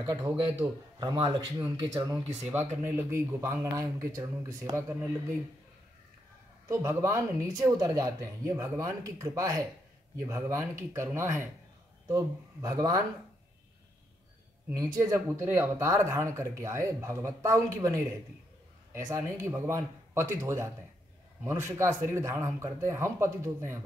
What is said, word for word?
प्रकट हो गए तो रमा लक्ष्मी उनके चरणों की सेवा करने लग गई, गोपांगनाएं उनके चरणों की सेवा करने लग गई। तो भगवान नीचे उतर जाते हैं। ये भगवान की कृपा है, ये भगवान की करुणा है। तो भगवान नीचे जब उतरे, अवतार धारण करके आए, भगवत्ता उनकी बनी रहती। ऐसा नहीं कि भगवान पतित हो जाते हैं। मनुष्य का शरीर धारण हम करते हैं, हम पतित होते हैं।